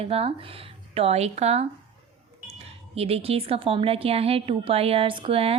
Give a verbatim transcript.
Toy का। ये देखिए इसका फॉर्मूला क्या है, टू पाई आर स्क्वायर